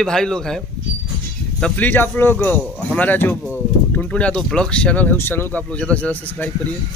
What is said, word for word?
भाई लोग हैं, तो प्लीज़ आप लोग हमारा जो टुनटुन यादव ब्लॉग्स चैनल है उस चैनल को आप लोग ज़्यादा से ज़्यादा सब्सक्राइब करिए।